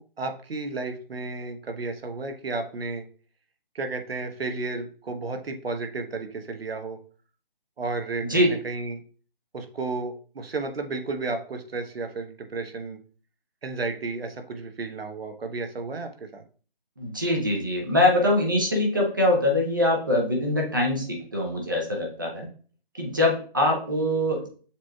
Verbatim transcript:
आपकी लाइफ में कभी ऐसा हुआ है कि आपने क्या कहते हैं फेलियर को बहुत ही पॉजिटिव तरीके से लिया हो और कहीं ना जी, कहीं उसको उससे मतलब बिल्कुल भी आपको स्ट्रेस या फिर डिप्रेशन एंजाइटी ऐसा कुछ भी फील ना हुआ हो कभी ऐसा हुआ है आपके साथ? जी, जी, जी। मैं बताऊँ इनिशियली कब क्या होता था, ये आप विदिन द टाइम सीखते हो, मुझे ऐसा लगता है कि जब आप